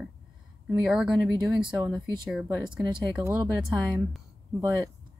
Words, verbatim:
And we are going to be doing so in the future, but it's going to take a little bit of time. But